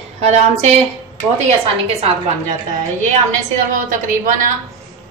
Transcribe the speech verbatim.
आराम से बहुत ही आसानी के साथ बन जाता है। ये हमने सिर्फ तकरीबन